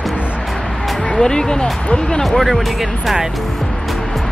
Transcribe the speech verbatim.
What are you gonna What are you gonna order when you get inside?